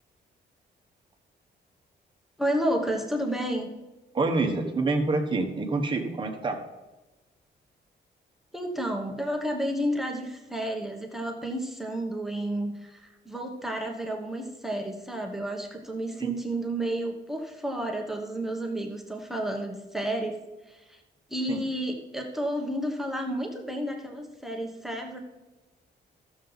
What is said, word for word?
Oi, Lucas, tudo bem? Oi, Luísa, tudo bem por aqui? E contigo, como é que tá? Então, eu acabei de entrar de férias e estava pensando em voltar a ver algumas séries, sabe? Eu acho que eu tô me Sim, sentindo meio por fora. Todos os meus amigos estão falando de séries sim. e eu tô ouvindo falar muito bem daquela série Sever.